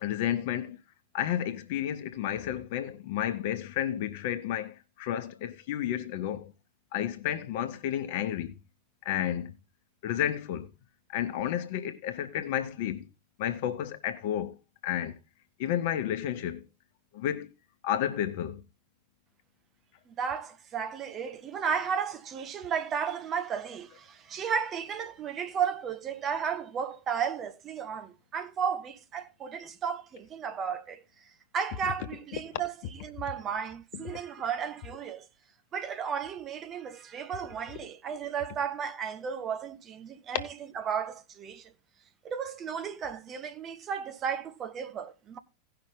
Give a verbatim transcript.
Resentment. I have experienced it myself when my best friend betrayed my trust a few years ago. I spent months feeling angry and resentful, and honestly, it affected my sleep, my focus at work, and even my relationship with other people. That's exactly it. Even I had a situation like that with my colleague. She had taken a credit for a project I had worked tirelessly on, and for weeks I couldn't stop thinking about it. I kept replaying the scene in my mind, feeling hurt and furious. But it only made me miserable one day. I realized that my anger wasn't changing anything about the situation. It was slowly consuming me, so I decided to forgive her,